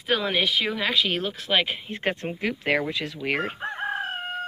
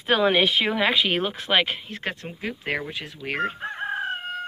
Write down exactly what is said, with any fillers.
Still an issue. Actually, he looks like he's got some goop there, which is weird.